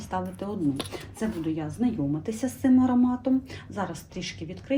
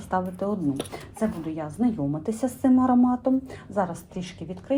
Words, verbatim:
ставити одну. Це буду я знайомитися з цим ароматом. Зараз трішки відкрию.